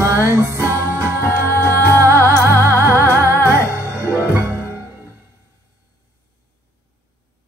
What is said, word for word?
One side.